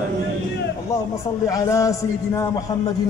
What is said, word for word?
اللهم صل على سيدنا محمد